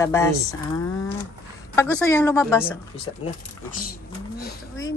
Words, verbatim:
Labas. Hmm. Ah. Pag gusto niyang lumabas. Isa na.